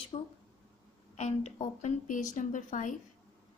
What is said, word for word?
book and open page number five.